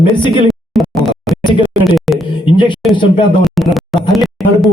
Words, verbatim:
మెర్సికల్ మెర్సికల్ అంటే ఇంజెక్షన్ చంపేద్దాం తల్లి కడుపు